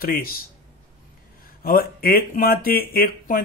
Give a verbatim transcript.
ત્રીસ. હવે એકમાંથી એક પોઈન્ટ